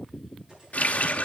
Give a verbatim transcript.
(no speech)